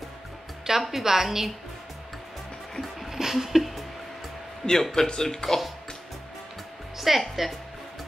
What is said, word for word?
Ciao Pipagni. Io ho perso il conto. Sette.